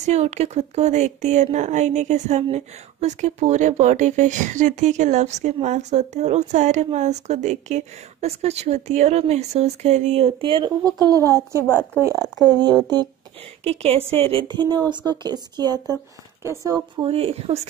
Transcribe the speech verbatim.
से उठ के खुद को देखती है ना आईने के सामने, उसके पूरे बॉडी पे रिद्धि के लव्स के मार्क्स होते हैं और उन सारे मार्क्स को देख के उसको छूती है और वो महसूस कर रही होती है और वो कल रात की बात को याद कर रही होती है कि कैसे रिद्धि ने उसको किस किया था, कैसे वो पूरी उसके